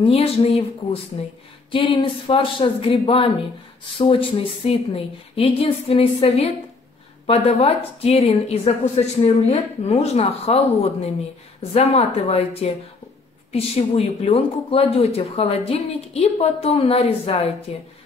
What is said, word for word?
нежный и вкусный, терем из фарша с грибами, сочный, сытный. Единственный совет – подавать терен и закусочный рулет нужно холодными. Заматывайте в пищевую пленку, кладете в холодильник и потом нарезаете.